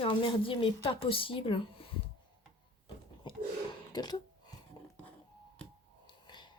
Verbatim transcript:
C'est un merdier, mais pas possible. Calme-toi.